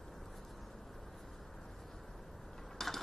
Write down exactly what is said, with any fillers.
(no speech)